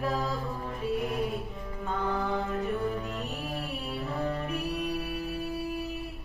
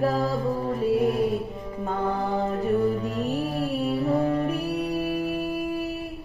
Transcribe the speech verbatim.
বলে মা যদি